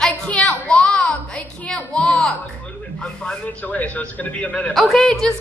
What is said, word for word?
I can't walk. I can't walk. I'm five minutes away, so it's gonna be a minute. Okay, just